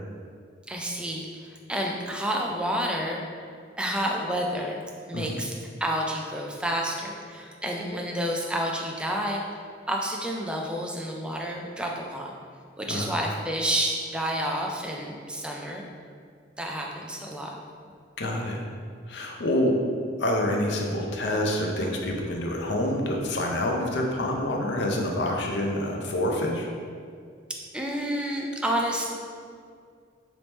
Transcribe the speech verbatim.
I see. And hot water, hot weather makes Mhm. algae grow faster. And when those algae die, oxygen levels in the water drop a lot, which is why Ah, fish die off in summer. That happens a lot. got it. Well, are there any simple tests or things people can do at home to find out if their pond water has enough oxygen uh, for fish? Mm, honest